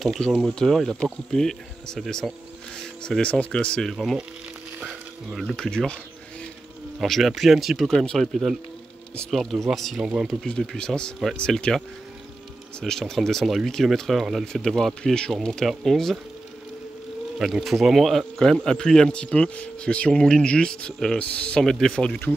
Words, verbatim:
On entend toujours le moteur, il n'a pas coupé, ça descend. Ça descend parce que là c'est vraiment euh, le plus dur. Alors je vais appuyer un petit peu quand même sur les pédales, histoire de voir s'il envoie un peu plus de puissance. Ouais, c'est le cas. J'étais en train de descendre à huit kilomètres heure, là le fait d'avoir appuyé je suis remonté à onze. Ouais, donc il faut vraiment quand même appuyer un petit peu, parce que si on mouline juste, euh, sans mettre d'effort du tout,